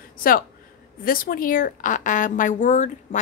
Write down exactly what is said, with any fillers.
So this one here, uh, uh, my word, my